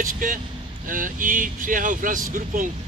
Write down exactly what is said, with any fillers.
i przyjechał wraz z grupą